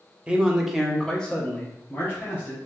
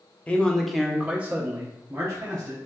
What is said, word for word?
Came on the cairn quite suddenly. March past it.